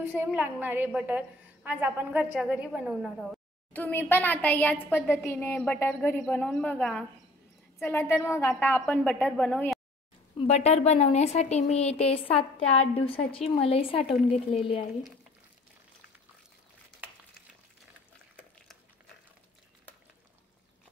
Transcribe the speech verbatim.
Same लागणारे butter आज आपण घरच्या घरी बनवणार आहोत। तुम्ही पण आता याच पद्धतीने बटर घरी बनवून बघा। चला तर मग आता आपण बटर बनवूया। बटर बनवण्यासाठी मी इथे सात ते आठ दिवसाची मलाई साठवून घेतलेली आहे।